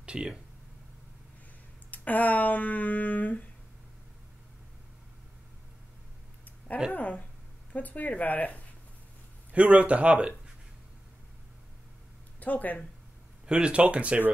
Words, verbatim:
to you? Um, I don't it, know. What's weird about it? Who wrote The Hobbit? Tolkien. Who does Tolkien say wrote